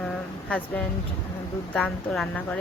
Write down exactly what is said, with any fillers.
Husband দুর্দান্ত রান্না করে।